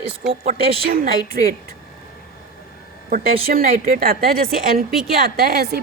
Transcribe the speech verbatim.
इसको potassium nitrate potassium nitrate आता है, जैसे एन पी के आता है ऐसे